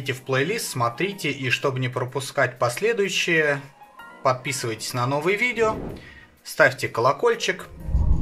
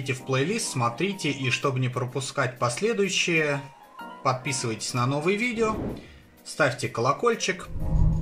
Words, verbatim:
в плейлист, смотрите, и чтобы не пропускать последующие, подписывайтесь на новые видео, ставьте колокольчик.